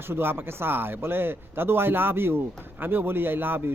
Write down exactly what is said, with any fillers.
শুধু আমাকে চায়, বলে দাদু আই লাভ ইউ, আমিও বলি আই লাভ ইউ।